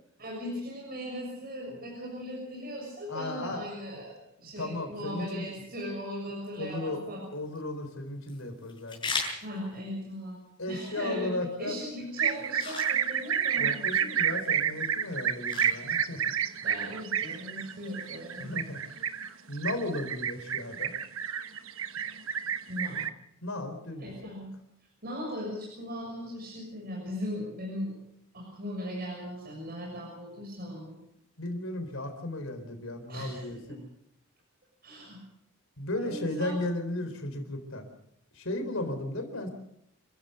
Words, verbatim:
Ha, bitkinin meyvesi de kabul ediliyorsa ben de Aa, aynı şey tamam, senin muameleyi için istiyorum orada olur, hatırlayamazsam. olur olur senin için de yaparız aynısını. Ha, iyi tamam. Eşya olarak da Eşitlikçi yaklaşacak şekilde tamam. yaklaşık ya, sen unuttun herhalde beni ya. Ben unuttum, unuttum yaparım. Nal olabilir eşyada. Nal. Nal değil mi? Efendim. Nal da hiç kullandığımız bir şey değil. Yani bizim, benim aklıma bile gelmez. Yani nereden bulduysam. Bilmiyorum ki, aklıma geldi bir an nal diyesin. Böyle şeyden İnsan... gelebilir çocuklukta. Şeyi bulamadım değil mi ben?